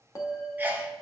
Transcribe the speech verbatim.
(no speech)